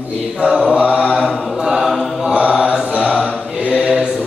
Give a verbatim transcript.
อิทวานุตังวาสังเยสุ